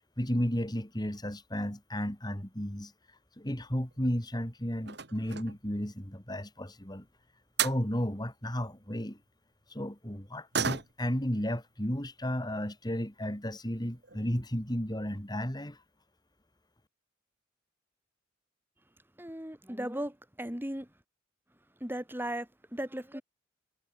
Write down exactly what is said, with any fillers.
which immediately creates suspense and unease. So it hooked me instantly and made me curious in the best possible. Oh no, what now? Wait. So what next ending left you sta- uh, staring at the ceiling, rethinking your entire life? Mm, the book ending that left that left me